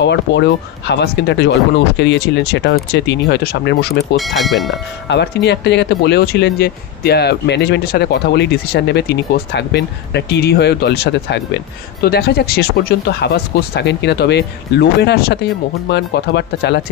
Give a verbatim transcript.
হওয়ার পরেও হাবাস কিন্তু একটা জল্পনা উস্কে দিয়েছিলেন, সেটা হচ্ছে তিনি হয়তো সামনের মৌসুমে কোচ থাকবেন না। আবার তিনি একটা জায়গাতে বলেও ছিলেন যে ম্যানেজমেন্টের সাথে কথা বলেই ডিসিশন নেবে তিনি কোচ থাকবেন না টিরি হয়েও দলের সাথে থাকবেন। তো দেখা যাক শেষ পর্যন্ত হাবাস কোচ থাকেন কিনা। তবে লোবেরার সাথে মোহনবাগান কথাবার্তা চালাচ্ছে